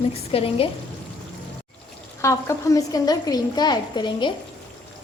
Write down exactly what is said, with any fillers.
Mix करेंगे। Half cup हम इसके अंदर क्रीम का ऐड करेंगे।